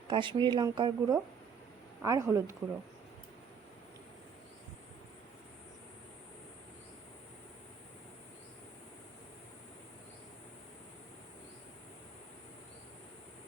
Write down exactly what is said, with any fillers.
কাশ্মীরি লঙ্কার গুঁড়ো আর হলুদ গুঁড়ো।